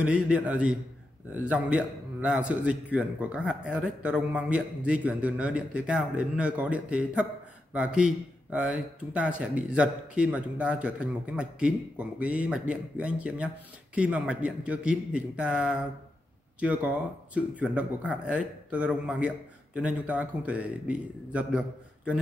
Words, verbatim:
Nguyên lý điện là gì? Dòng điện là sự dịch chuyển của các hạt electron mang điện di chuyển từ nơi điện thế cao đến nơi có điện thế thấp, và khi uh, chúng ta sẽ bị giật khi mà chúng ta trở thành một cái mạch kín của một cái mạch điện quý anh chị em nhé. Khi mà mạch điện chưa kín thì chúng ta chưa có sự chuyển động của các hạt electron mang điện, cho nên chúng ta không thể bị giật được.